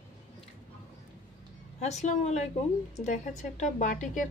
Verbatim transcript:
আসসালামু আলাইকুম। দেখাচ্ছে একটা বাটিকের